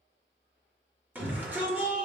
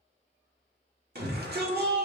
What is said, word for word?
Come on!